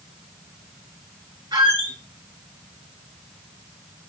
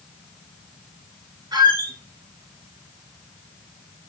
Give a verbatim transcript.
(no speech)